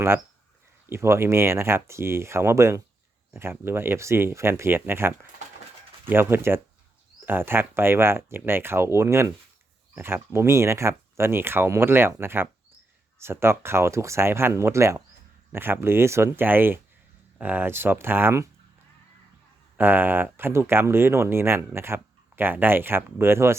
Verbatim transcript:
รับอีพ่ออีแม่นะครับที่เข้ามาเบิ่งนะครับหรือว่า เอฟ ซี แฟนเพจนะครับเดี๋ยวเพิ่นจะทักไปว่าอยากได้เขาโอนเงินนะครับบ่มีนะครับตอนนี้เขาหมดแล้วนะครับสต็อกเขาทุกสายพันธุ์หมดแล้วนะครับหรือสนใจสอบถามพันธุกรรมหรือโน่นนี่นั่นนะครับก็ได้ครับเบอร์โทร